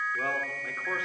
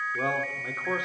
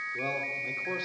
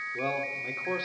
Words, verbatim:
Well, my core